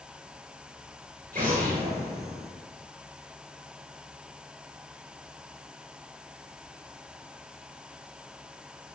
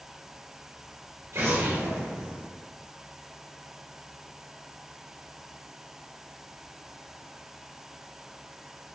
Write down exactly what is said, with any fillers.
(no speech)